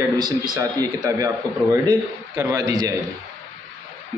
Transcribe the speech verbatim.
Admission के साथ ये किताबें आपको प्रोवाइड करवा दी जाएगी।